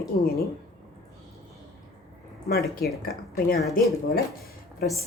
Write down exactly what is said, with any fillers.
ഇങ്ങനെ മടക്കിയെടുക്കാം. അപ്പോൾ ഞാൻ ആദ്യം ഇതുപോലെ പ്രസ്